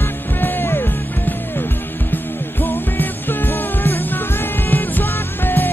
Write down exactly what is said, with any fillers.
(no speech)